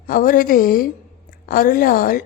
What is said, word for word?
அவரது அருளால்